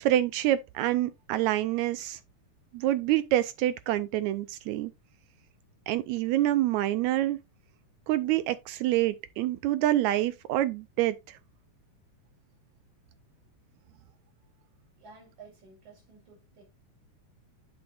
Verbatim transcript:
friendship and alliance would be tested continuously, and even a minor could be escalate into the life or death. Yeah, and it's interesting to think